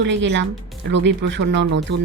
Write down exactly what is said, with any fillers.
চলে গেলাম রবি প্রসন্ন নতুন